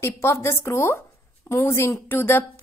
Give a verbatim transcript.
tip of the screw moves into the